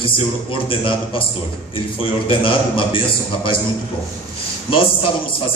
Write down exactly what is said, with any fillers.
de ser ordenado pastor. Ele foi ordenado, uma bênção, um rapaz muito bom. Nós estávamos fazendo